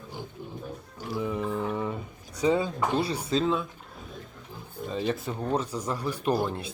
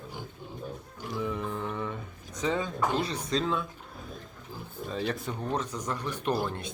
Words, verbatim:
Це дуже сильна, як це говориться, заглистованість.